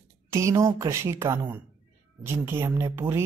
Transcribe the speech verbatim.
तीनों कृषि कानून जिनकी हमने पूरी